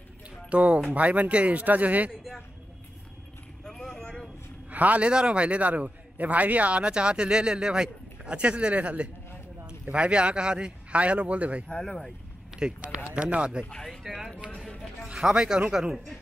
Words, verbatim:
तो भाई बन के इंस्टा जो है, हाँ ले जा रहा हूँ भाई, ले जा रहा हूँ। ये भाई भी आना चाहते, ले ले ले भाई, अच्छे से ले ले ले। ये भाई भी आ कहा थे, हाय हेलो बोल दे भाई। हेलो भाई, ठीक, धन्यवाद भाई। हाँ भाई करूँ करूँ।